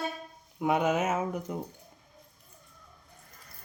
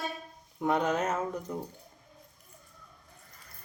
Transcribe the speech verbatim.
मला नाही आवडतो.